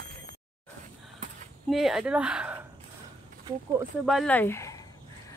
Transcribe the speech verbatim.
Ni adalah pokok sebalai.